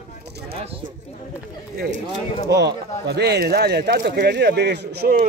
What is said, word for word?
Eh, oh, va bene, Daniel, tanto quella lì la bevi solo